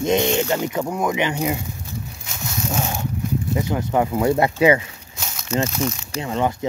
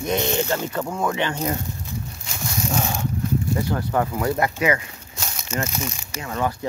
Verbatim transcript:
Yeah, got me a couple more down here. Oh, this one I spotted from way back there. You know, see, damn, I lost the